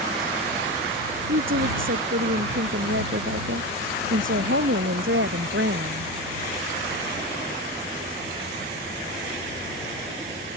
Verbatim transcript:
"You do look so pretty in pink and red, Rebecca, and so homely in drab and brown."